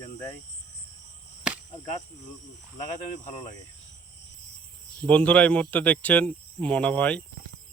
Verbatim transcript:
দেয় আর গাছ লাগাতে ভালো লাগে। বন্ধুরা এই মুহূর্তে দেখছেন মনা ভাই